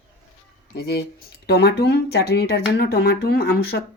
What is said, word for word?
এই যে টমাটুম চাটনিটার জন্য টমাটুম আমসত্ত্ব